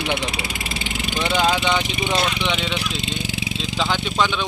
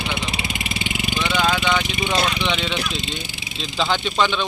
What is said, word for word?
जातो. तर आज अशी दुरावस्था झाली रस्त्याची की दहा ते पंधरा